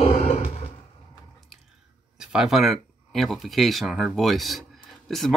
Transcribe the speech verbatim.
five hundred amplification on her voice. This is